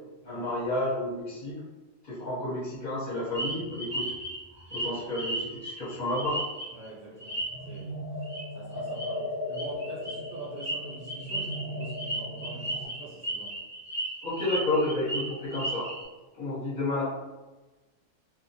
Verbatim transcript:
un mariage au Mexique. T'es franco-mexicain, c'est la famille. Bah écoute, autant se faire une petite excursion là-bas. Ouais, exactement. C'est, ça sera sympa. Mais bon, en tout cas, c'était super intéressant comme discussion et je te propose qu'on en reparle une prochaine fois si ça te va. Ok, d'accord, et bah écoute, on fait comme ça. On se dit demain